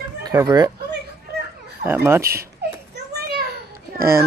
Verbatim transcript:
cover it that much. And